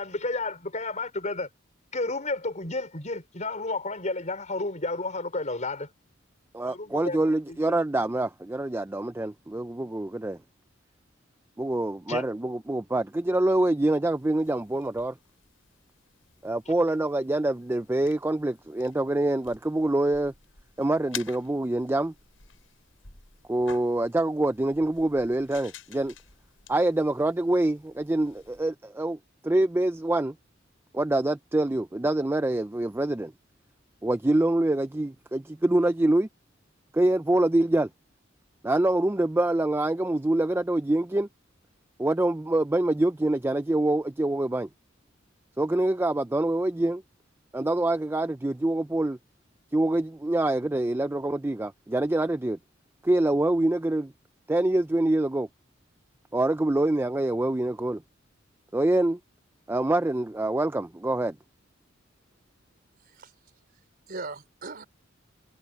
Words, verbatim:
bikaya bikaya ba together ke room ne to ku jël ku jël ci na room ko lan jël ñanga ha room ja room ha no koy lok laade wala jol yoro dam la yoro ja dom ten bugu kete bugu maren bugu bugu pat ke jira loy we jinga jak pingu jam pol motor pol no ga janda de pe conflict en to gene bat ke bugu loy e maren di to bugu yen jam ko jak go tinga jin bugu belo el tan jen I democratic way in uh, uh, three base one. What does that tell you? It doesn't matter if you're president. What you long way, kachi kachi kaduna chilui, kayer pola dil jal. Na no room de ba la ngai ka muzula ka to jinkin. What on ban ma jokin na chana chi wo chi wo ban. So kan ka ba don we jing, and that's why ka attitude chi wo pol chi wo nya ka de electoral committee ka. Jana chi attitude. Ke la wa wi na ka ten years twenty years ago. Or ko loy me nga we wi na ko. So yen uh, Martin, uh, welcome. Go ahead. Yeah.